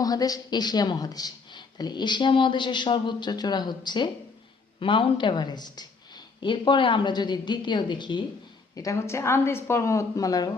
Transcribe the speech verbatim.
মহাদেশ এশিয়া মহাদেশে। তাহলে এশিয়া মহাদেশের সর্বোচ্চ চূড়া হচ্ছে মাউন্ট এভারেস্ট। এরপরে আমরা যদি দ্বিতীয় দেখি, এটা হচ্ছে আন্দিজ পর্বতমালার